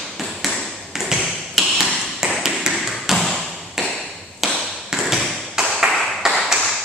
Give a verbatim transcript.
(no speech)